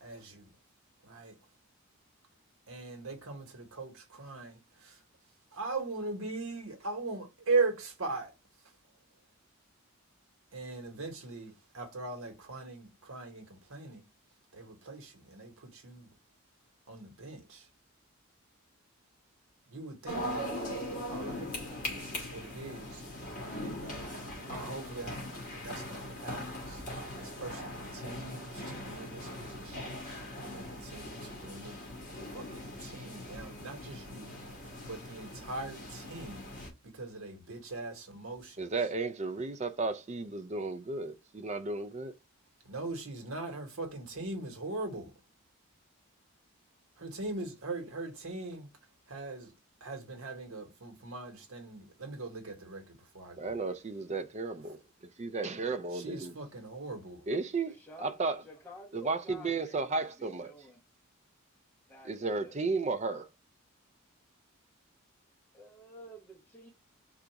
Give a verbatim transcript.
as you, right? And they come into the coach crying, I want to be, I want Eric's spot. And eventually, after all that crying, crying and complaining, they replace you and they put you on the bench. You would think, oh, this is what it is. Hopefully, that's not what happens. This person continues to be in this position, continues to be the team. Now, not just you, but the entire team, because of their bitch ass emotions. Is that Angel Reese? I thought she was doing good. She's not doing good? No, she's not. Her fucking team is horrible. Her team is her her team has has been having a from from my understanding. Let me go look at the record before I go. I know she was that terrible. If she's that terrible, she's then, fucking horrible. Is she? I thought. Why she being so hyped so much? Is it her team or her? Uh, the team.